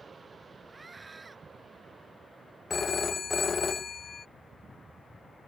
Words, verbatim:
(no speech)